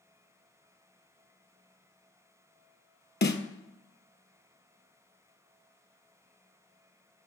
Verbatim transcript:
(no speech)